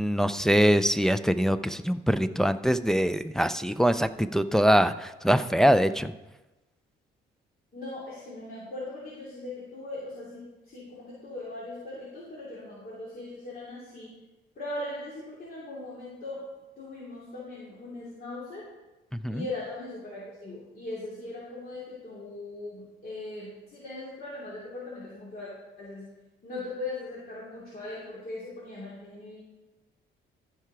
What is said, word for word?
No sé si has tenido, qué sé yo, un perrito antes de así, con esa actitud toda, toda fea, de hecho. No, es que no me acuerdo porque yo sí sé que tuve, o sea, sí, sí, como que tuve varios perritos, pero yo no me acuerdo si ellos eran así. Probablemente sí, porque en algún momento tuvimos también un schnauzer y Ujú. era también súper agresivo. Y ese sí era como de que tú, eh, sí tenía esos problemas de comportamientos, como que a veces no te podías acercar mucho a él porque se ponía mal genio